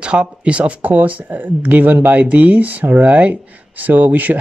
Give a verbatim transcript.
top is of course given by these. All right, so we should